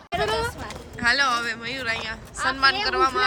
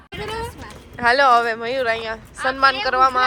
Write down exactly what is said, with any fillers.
હાલો હવે મયુર અહીંયા સન્માન કરવામાં